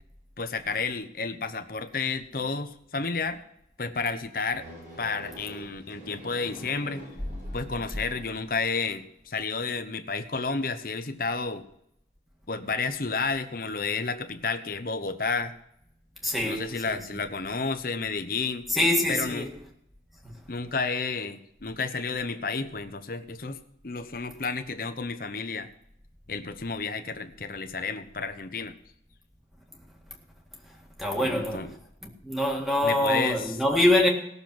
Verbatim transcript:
pues sacar el, el pasaporte todos familiar, pues para visitar para en, en tiempo de diciembre, pues conocer. Yo nunca he salido de mi país Colombia, sí he visitado pues varias ciudades como lo es la capital que es Bogotá, no sé Sí, si la, sí, si la conoce, Medellín, sí, sí, pero nu- sí. nunca he, nunca he salido de mi país, pues entonces esos los, son los planes que tengo con mi familia, el próximo viaje que, re- que realizaremos para Argentina. Está bueno, ¿no? Entonces, No, ¿me no, no puedes, viven.